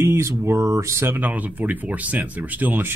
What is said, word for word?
These were seven dollars and forty-four cents. They were still on the